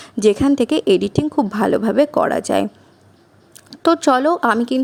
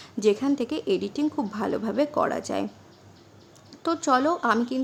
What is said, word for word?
যেখান থেকে এডিটিং খুব ভালোভাবে করা যায়। তো চলো আমি কিন্তু